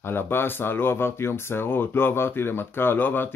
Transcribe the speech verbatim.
על הבאסה, לא עברתי יום סערות, לא עברתי למטכ"ל, לא עברתי